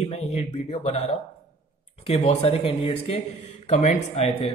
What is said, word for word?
मैं ये वीडियो बना रहा हूँ कि बहुत सारे कैंडिडेट्स के कमेंट्स आए थे